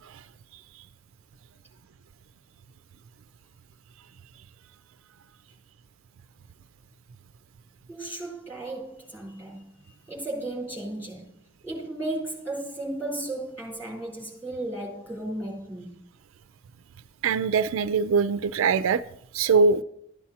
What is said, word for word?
You should try it sometime. It's a game changer. It makes a simple soup and sandwiches feel like gourmet meal. I'm definitely going to try that. So,